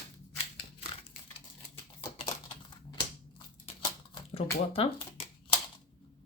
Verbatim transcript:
робота.